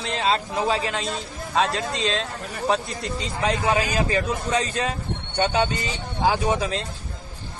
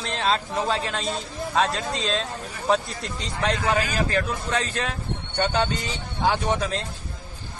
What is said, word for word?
આઠ નવ વાગ્યાના અહીં આ જડતીએ પચીસ થી ત્રીસ બાઇક વાળા અહીંયા પેટ્રોલ પુરાવ્યું છે, છતાં બી આ જુઓ તમે